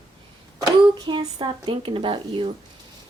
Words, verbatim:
Ooh, can't stop thinking about you.